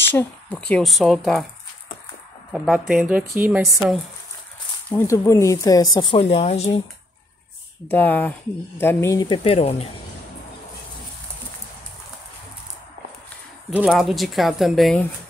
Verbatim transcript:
porque o sol tá, tá batendo aqui, mas são muito bonita essa folhagem da, da mini peperômia. Do lado de cá também